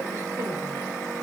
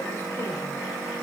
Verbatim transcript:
(no speech)